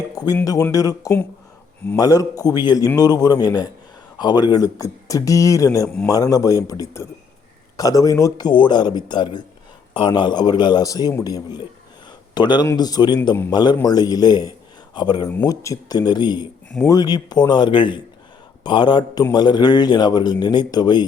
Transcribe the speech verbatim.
குவிந்து கொண்டிருக்கும் மலர் குவியல் இன்னொரு புறம் என அவர்களுக்கு திடீரென மரண பயம் பிடித்தது. கதவை நோக்கி ஓட ஆரம்பித்தார்கள். ஆனால் அவர்களால் அசைய முடியவில்லை. தொடர்ந்து சொரிந்த மலர் மழையிலே அவர்கள் மூச்சு திணறி மூழ்கி போனார்கள். பாராட்டு மலர்கள் என அவர்கள் நினைத்தவை